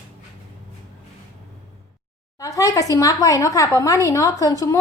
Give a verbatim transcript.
สาวไทยก็สิมักไว้เนาะค่ะประมาณนี้เนาะเครื่องชั่วโมง